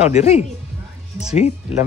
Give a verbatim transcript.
Oh, diri. Sweet.